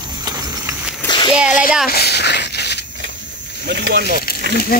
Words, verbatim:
แย่อะไรด่ะมาดูวันบอก